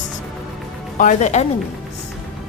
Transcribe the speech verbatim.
are the enemies.